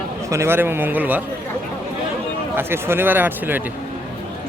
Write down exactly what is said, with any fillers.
শনিবার এবং মঙ্গলবার। আজকে শনিবারে হাট ছিল এটি।